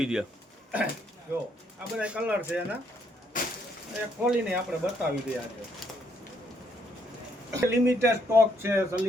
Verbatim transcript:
જો આ બધા કલર છે એના એ ખોલીને આપણે બતાવી દઈએ આજે લિમિટેડ સ્ટોક છે